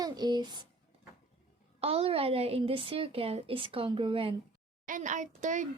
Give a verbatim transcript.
is all rada in the circle is congruent. And our third